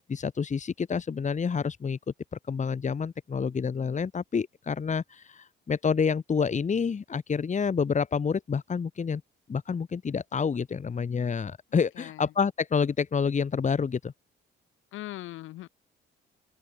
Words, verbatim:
Di satu sisi kita sebenarnya harus mengikuti perkembangan zaman, teknologi dan lain-lain, tapi karena metode yang tua ini akhirnya beberapa murid bahkan mungkin yang bahkan mungkin tidak tahu gitu yang namanya, Oke. apa, teknologi-teknologi yang terbaru gitu. Mmm, mhm.